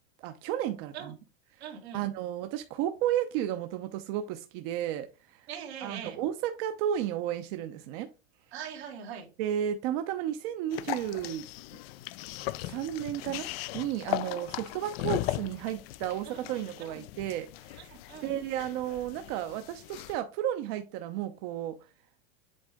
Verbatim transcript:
あ、去年からかな。うん、うん、うん。あの、私、高校野球がもともとすごく好きで、ええ、えあの、え、ええ、大阪桐蔭を応援してるんですね。はい、はい、はい。で、たまたまにせんにじゅうさんねんかなに、あの、ソフトバンクホークスに入った大阪桐蔭の子がいて、うん、うん、で、あの、なんか私としてはプロに入ったらもうこう、